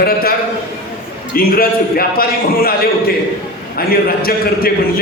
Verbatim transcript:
खरं तर इंग्रज व्यापारी म्हणून आले होते आणि राज्यकर्ते बनले